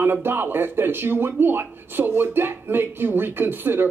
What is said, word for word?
of dollar that you would want. So would that make you reconsider